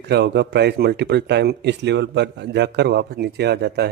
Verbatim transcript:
दिख रहा होगा प्राइस मल्टीपल टाइम इस लेवल पर जाकर वापस नीचे आ जाता है।